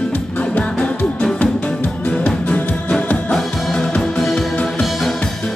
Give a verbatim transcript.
(no speech)